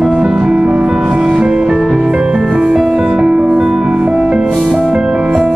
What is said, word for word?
(no speech)